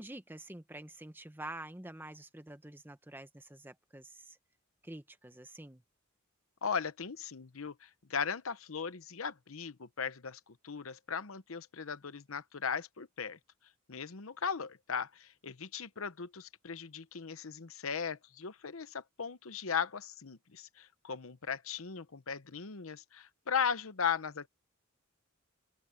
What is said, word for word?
Dicas, assim, pra incentivar ainda mais os predadores naturais nessas épocas críticas, assim? Olha, tem sim, viu? Garanta flores e abrigo perto das culturas para manter os predadores naturais por perto, mesmo no calor, tá? Evite produtos que prejudiquem esses insetos e ofereça pontos de água simples, como um pratinho com pedrinhas, para ajudar nas